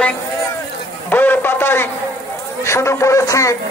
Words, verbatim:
বইয়ের পাতায় শুধু পড়েছি